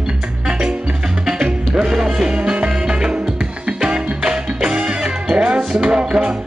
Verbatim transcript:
Rocker.